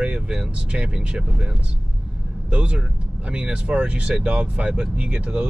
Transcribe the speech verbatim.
events, championship events. Those are, I mean, as far as you say dogfight, but you get to those